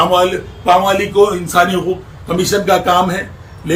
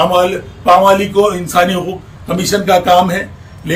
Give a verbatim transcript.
पामाली को इंसानी हुकूक कमीशन का काम है।